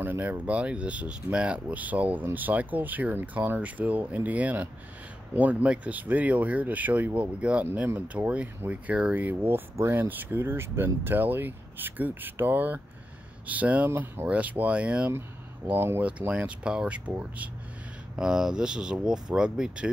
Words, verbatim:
Morning everybody, this is Matt with Sullivan Cycles here in Connersville, Indiana. Wanted to make this video here to show you what we got in inventory. We carry Wolf brand scooters, Bentelli, Scootstar, Sim or S Y M, along with Lance Power Sports. Uh, this is a Wolf Rugby too.